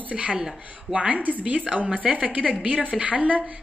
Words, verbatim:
الحله وعندي سبيس او مسافه كده كبيره في الحله